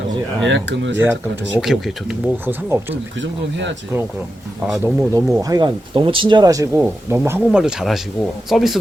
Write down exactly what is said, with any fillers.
아, 예약금을 예약금 좀 오케이 오케이 저 뭐 그거 상관없죠. 그 정도는 해야지. 그럼 그럼. 아 너무 너무 하여간 너무 친절하시고 너무 한국말도 잘하시고 서비스